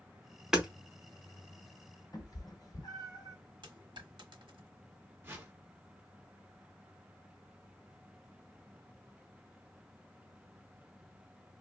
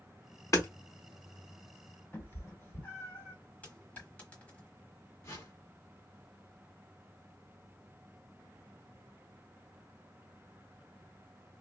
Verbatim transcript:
(no speech)